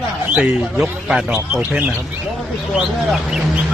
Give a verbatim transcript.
สี่ยกแปดดอกโอเพ่นนะครับ